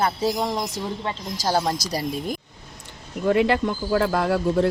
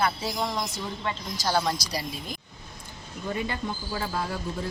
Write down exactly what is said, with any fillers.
కార్తీకంలో శివుడికి పెట్టడం చాలా మంచిదండి. ఇవి గోరింటాకు మొక్క కూడా బాగా గుబురు